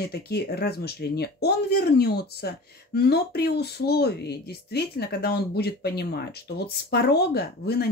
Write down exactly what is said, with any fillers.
такие размышления. Он вернется, но при условии, действительно, когда он будет понимать, что вот с порога вы на